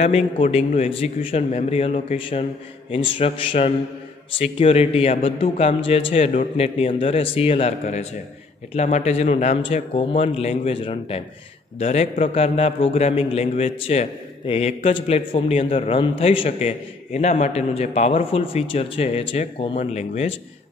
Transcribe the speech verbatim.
Programming કોડિંગનું execution, memory allocation, instruction, security, આ બધું કામ જે છે ડોટનેટની અંદર એ સીએલઆર કરે છે. એટલા માટે જેનું નામ છે કોમન લેંગ્વેજ રન ટાઈમ. દરેક પ્રકારના પ્રોગ્રામિંગ લેંગ્વેજ છે એ એક જ પ્લેટફોર્મની અંદર રન થઈ શકે એના માટેનું જે પાવરફુલ ફીચર છે એ છે કોમન લેંગ્વેજ